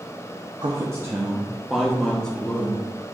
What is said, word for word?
Prophetstown, five miles below.